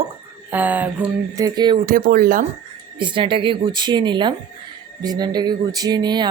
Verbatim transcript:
ঘুম থেকে উঠে পড়লাম, বিছানাটাকে গুছিয়ে নিলাম। বিছানাটাকে গুছিয়ে নিয়ে